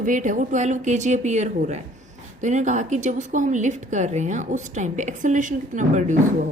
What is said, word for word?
Wait है वो twelve KG appear हो रहा है। तो इन्होंने कहा कि जब उसको हम लिफ्ट कर रहे हैं उस टाइम पे एक्सेलरेशन कितना प्रोड्यूस हुआ